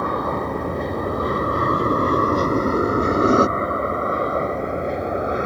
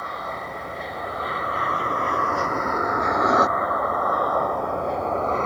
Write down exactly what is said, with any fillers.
(no speech)